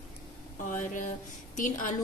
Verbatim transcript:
और तीन आलू